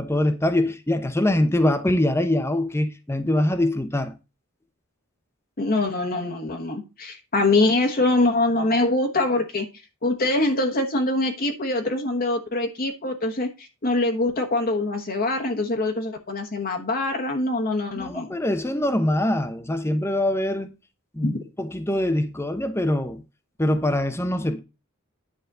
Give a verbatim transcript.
todo el estadio. ¿Y acaso la gente va a pelear allá o qué? La gente va a disfrutar. No, no, no, no, no, no. A mí eso no, no me gusta porque ustedes entonces son de un equipo y otros son de otro equipo, entonces no les gusta cuando uno hace barra, entonces el otro se pone a hacer más barra. No, no, no, no, No, no. pero eso es normal. O sea, siempre va a haber un poquito de discordia, pero, pero para eso no se